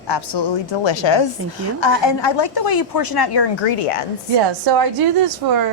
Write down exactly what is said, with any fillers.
Absolutely delicious. Thank you. Uh, and I like the way you portion out your ingredients. Yeah, so I do this for